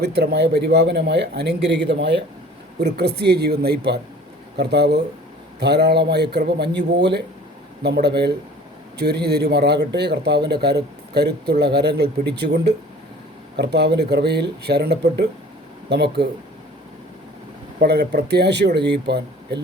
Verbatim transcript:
പവിത്രമായ പരിപാവനമായ അനുഗ്രഹീതമായ ഒരു ക്രിസ്തീയ ജീവിതം നയിപ്പാൻ കർത്താവ് ധാരാളമായ കൃപ മഞ്ഞുപോലെ നമ്മുടെ മേൽ ചൊരിഞ്ഞു തരുമാറാകട്ടെ. കർത്താവിൻ്റെ കരു കരുത്തുള്ള കരങ്ങൾ പിടിച്ചുകൊണ്ട് കർത്താവിൻ്റെ കൃപയിൽ ശരണപ്പെട്ട് നമുക്ക് വളരെ പ്രത്യാശയോടെ ജീവിപ്പാൻ